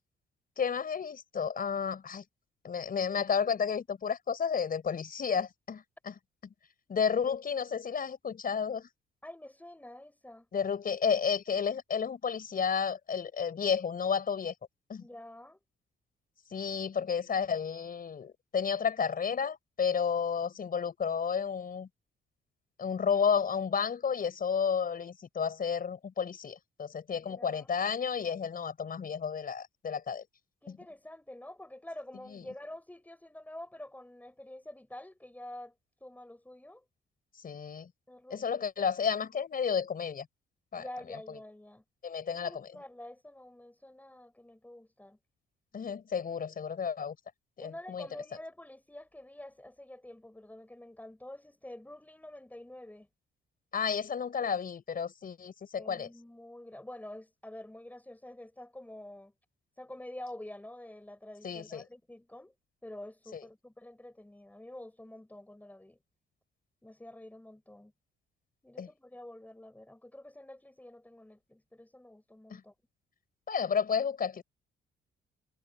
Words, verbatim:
¿Qué más he visto? Ah, ay, me, me, me acabo de dar cuenta que he visto puras cosas de, de policías. De Rookie, no sé si las has escuchado. Ay, me suena esa. De Rookie, eh, eh, que él es, él es un policía el, eh, viejo, un novato viejo. Ya. Sí, porque ¿sabes? Él tenía otra carrera, pero se involucró en un, en un robo a un banco y eso le incitó a ser un policía. Entonces tiene como Ya. cuarenta años y es el novato más viejo de la, de la academia. Qué interesante, ¿no? Porque claro, como Sí, llegar a un sitio siendo nuevo, pero con experiencia vital, que ya suma lo suyo. sí. El Eso es lo Rookie. que lo hace. Además que es medio de comedia. ¿Sabes? Ya, También ya, un poquito. ya, ya. Le meten a Voy a la comedia. buscarla, eso no me suena que me puede gustar. Seguro, seguro te va a gustar. Es Una de muy comedia interesante. de policías que vi hace, hace ya tiempo, perdón, que me encantó, es este Brooklyn noventa y nueve. Ah, y esa nunca la vi, pero sí, sí sé Es cuál es. muy, gra- bueno, es, a ver, muy graciosa, es de estas como, esa comedia obvia, ¿no? De la Sí, tradicional sí, de sitcom, pero es sí. súper, súper entretenida. A mí me gustó un montón cuando la vi, me hacía reír un montón. Mira, eso Eh, podría volverla a ver, aunque creo que sea en Netflix y ya no tengo Netflix, pero eso me gustó un montón. Bueno, pero puedes buscar aquí.